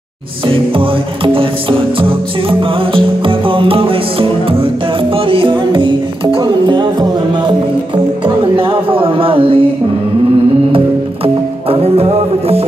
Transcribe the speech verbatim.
Say boy, let's not talk too much. Grab on my waist and put that body on me. Come on now, follow my lead. Come on now, follow my lead. Mm-hmm. I'm in love with the